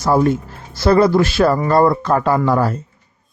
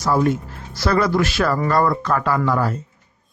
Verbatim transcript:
सावली, सगळं दृश्य अंगावर काटा आणणार आहे.